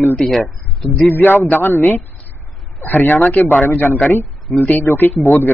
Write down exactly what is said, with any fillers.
मिलती है। तो दिव्यावदान में हरियाणा के बारे में जानकारी मिलती है, जो कि एक बोध